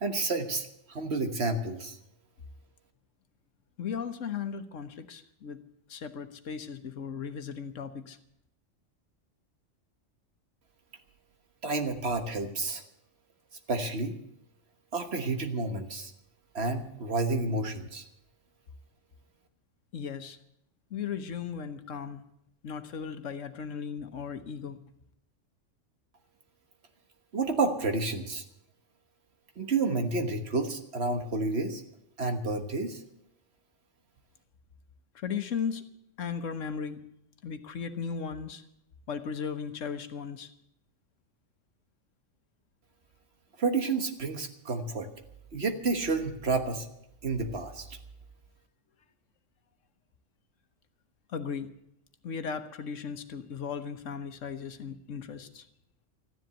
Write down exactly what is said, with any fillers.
and sets humble examples. We also handle conflicts with separate spaces before revisiting topics. Time apart helps, especially after heated moments and rising emotions. Yes, we resume when calm, not fueled by adrenaline or ego. What about traditions? Do you maintain rituals around holidays and birthdays? Traditions anchor memory. We create new ones while preserving cherished ones. Traditions brings comfort, yet they shouldn't trap us in the past. Agree. We adapt traditions to evolving family sizes and interests.